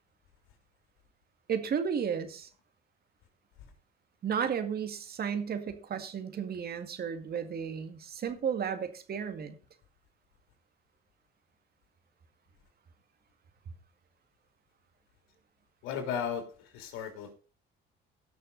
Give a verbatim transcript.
It truly is. Not every scientific question can be answered with a simple lab experiment. What about historical